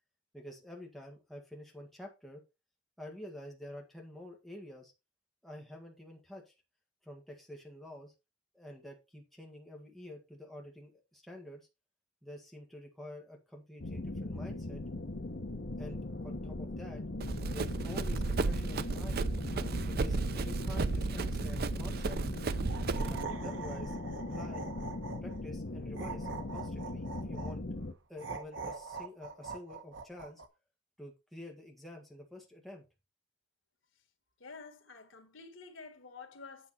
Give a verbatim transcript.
because every time I finish one chapter, I realize there are ten more areas I haven't even touched, from taxation laws and that keep changing every year to the auditing standards that seem to require a completely different mindset. And on top of that, there's always the pressure of time because you can't just understand the concept. You have to memorize, apply, practice, and revise constantly if you want uh, even a, sing- uh, a silver of chance to clear the exams in the first attempt. Yes, I completely get what you are